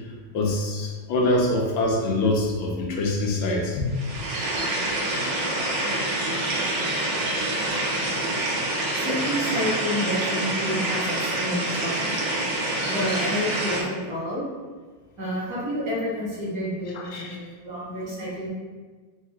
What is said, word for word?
but others offers a lot of interesting sites. City cycling definitely has its own charm, but I agree overall. Uh, have you ever considered doing any longer cycling?